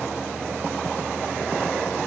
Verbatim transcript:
(no speech)